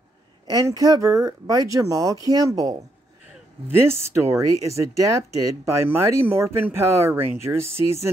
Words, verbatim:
and cover by Jamal Campbell. This story is adapted by Mighty Morphin Power Rangers Season